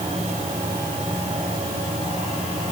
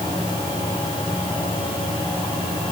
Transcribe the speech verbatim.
(no speech)